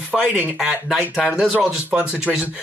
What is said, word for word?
fighting at nighttime. And those are all just fun situations.